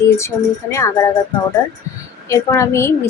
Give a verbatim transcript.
দিয়েছি আমি এখানে আগার আগার পাউডার। এরপর আমি